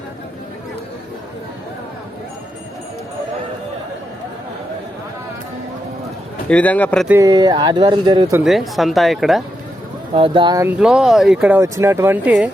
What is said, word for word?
ఈ విధంగా ప్రతి ఆదివారం జరుగుతుంది సంత ఇక్కడ. దాంట్లో ఇక్కడ వచ్చినటువంటి